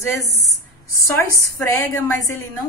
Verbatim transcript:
Às vezes só esfrega, mas ele não